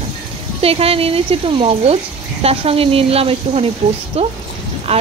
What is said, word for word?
তো এখানে নিয়ে নিচ্ছি একটু মগজ, তার সঙ্গে নিয়ে নিলাম একটুখানি পোস্ত, আর